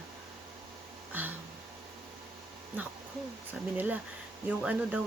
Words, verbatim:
um, naku, sabi nila, yung ano daw